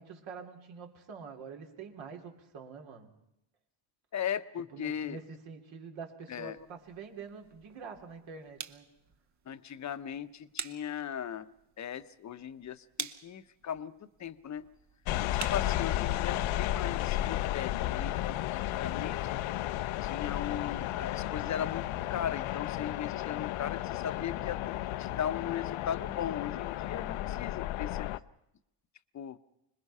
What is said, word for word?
os caras não tinham opção, agora eles têm mais opção, né, mano? É, porque... Tipo, nesse sentido das pessoas é, tá se vendendo de graça na internet, né? Antigamente tinha... É, hoje em dia você tem que ficar muito tempo, né? Tipo assim, hoje em dia não tem mais discoteca, né? Antigamente tinha um... As coisas eram muito caras, então você investia num cara que você sabia que ia te dar um resultado bom. Hoje em dia não precisa, porque você... Tipo...